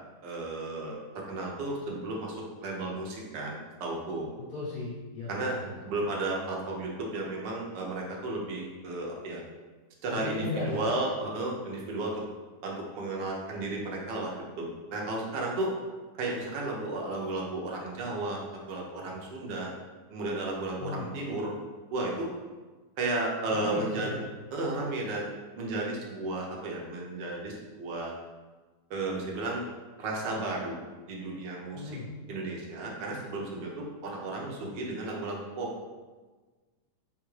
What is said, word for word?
eee, terkenal tuh sebelum masuk label musik kan, setahuku. Betul sih, iya Karena betul betul. belum ada platform YouTube yang memang, eee, mereka tuh lebih ke apa ya, secara Lebih mudah ya? individual heeh, individual untuk untuk mengenalkan diri mereka lewat YouTube. Nah kalau sekarang tuh, kayak misalkan lagu a lagu-lagu orang Jawa, lagu-lagu orang Sunda, kemudian ada lagu-lagu orang Mhm. Timur, wah itu kayak, eee, Rame di menjad sana? heeh, rame dan menjadi sebuah apa ya, menjadi sebuah, eee, bisa dibilang rasa baru di dunia musik Mhm. Indonesia, karena sebelum-sebelumnya tuh orang-orang disuguhi dengan lagu-lagu pop.